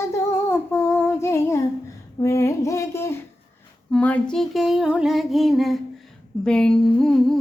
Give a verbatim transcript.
ಅದು ಪೂಜೆಯ ವೇಳೆಗೆ ಮಜ್ಜಿಗೆಯೊಳಗಿನ ಬೆಣ್ಣೆ